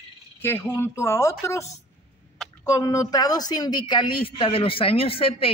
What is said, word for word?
que junto a otros connotados sindicalistas de los años setenta,